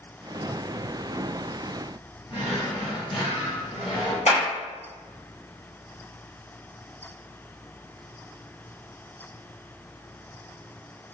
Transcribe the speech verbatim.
(no speech)